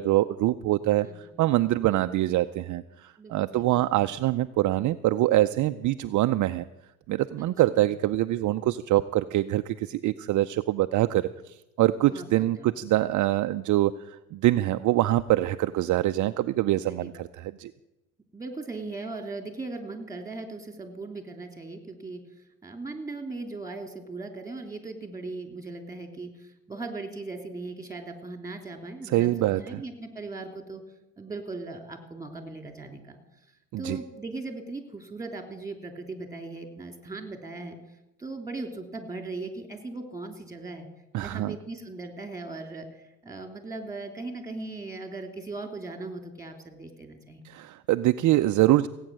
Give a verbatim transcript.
रो रूप होता है, वहाँ मंदिर बना दिए जाते हैं। अ, बिल्कुल तो सही वहाँ कहा। आश्रम है पुराने पर वो ऐसे हैं बीच वन में हैं। मेरा तो मन अच्छा। करता है कि कभी-कभी फ़ोन को स्विच ऑफ करके घर के किसी एक सदस्य को बताकर और कुछ हाँ, हाँ, दिन कुछ द अ, जो दिन हैं वो वहाँ पर रहकर गुज़ारे जाएँ, कभी-कभी ऐसा मन सही बात करता है। है। जी। बिल्कुल सही है और देखिए अगर मन करता है तो उसे संपूर्ण भी करना चाहिए क्योंकि अ, मन में जो आए उसे पूरा करें और ये तो इतनी बड़ी मुझे लगता है कि बहुत बड़ी चीज़ ऐसी नहीं है कि शायद आप वहाँ ना जा पाएँ। अगर आप सही बात है। समझाएँगे अपने परिवार को तो बिल्कुल अ, आपको मौका मिलेगा जाने का। तो जी। देखिए जब इतनी खूबसूरत आपने जो ये प्रकृति बताई है, इतना स्थान बताया है, तो बड़ी उत्सुकता बढ़ रही है कि ऐसी वो कौन-सी जगह है, जहाँ पे हाँ। इतनी सुंदरता है और अ, मतलब अ, कहीं न कहीं अगर किसी और को जाना हो तो क्या आप संदेश देना चाहेंगे? अ, देखिए ज़रूर